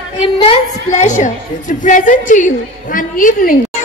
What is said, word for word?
Immense pleasure to present to you an evening